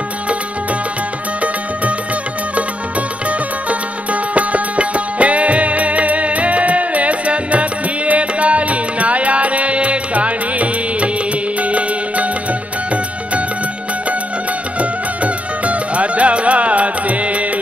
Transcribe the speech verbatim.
અધવતે